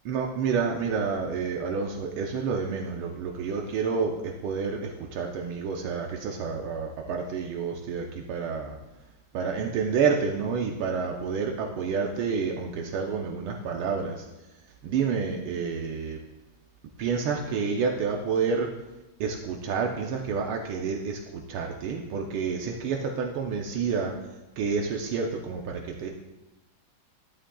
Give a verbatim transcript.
No, mira, mira, eh, Alonso, eso es lo de menos. Lo, lo que yo quiero es poder escucharte, amigo. O sea, risas a- a- aparte, yo estoy aquí para, para entenderte, ¿no? Y para poder apoyarte, aunque sea con algunas palabras. Dime, eh, ¿piensas que ella te va a poder escuchar? ¿Piensas que va a querer escucharte? Porque si es que ella está tan convencida que eso es cierto como para que te...